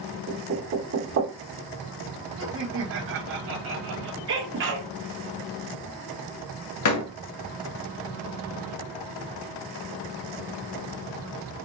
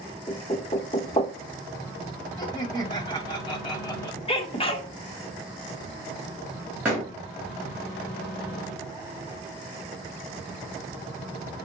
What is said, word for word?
(no speech)